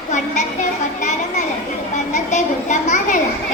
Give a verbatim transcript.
പണ്ടത്തെ കൊട്ടാരമല്ല, പണ്ടത്തെ കുട്ടന്മാരല്ല,